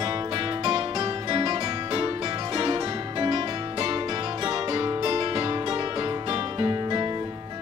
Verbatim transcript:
(no speech)